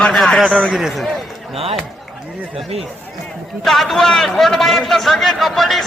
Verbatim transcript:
सतरा अठरा गिरी असेल नाही. कबड्डी